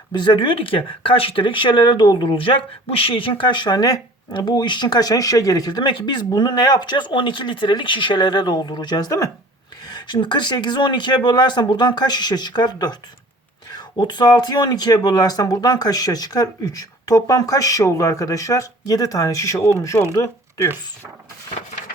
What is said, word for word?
Bize diyordu ki kaç litrelik şişelere doldurulacak. Bu şişe için kaç tane bu iş için kaç tane şişe gerekir? Demek ki biz bunu ne yapacağız? on iki litrelik şişelere dolduracağız değil mi? Şimdi kırk sekizi on ikiye bölersem buradan kaç şişe çıkar? dört. otuz altıyı on ikiye bölersem buradan kaç şişe çıkar? üç. Toplam kaç şişe oldu arkadaşlar? yedi tane şişe olmuş oldu diyoruz.